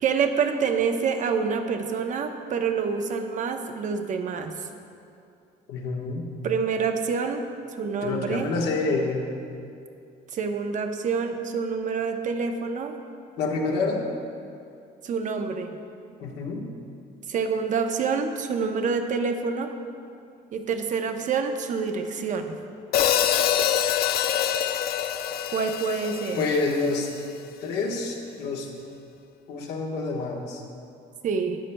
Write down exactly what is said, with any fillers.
¿Qué le pertenece a una persona, pero lo usan más los demás? Ujú. Primera opción, su Creo que ya me la nombre. sé. Segunda opción, su número de teléfono. La primera era. Su nombre. Ujú. Segunda opción, su número de teléfono. Y tercera opción, su dirección. ¿Cuál puede ser? Pues los tres los usan los demás. Sí.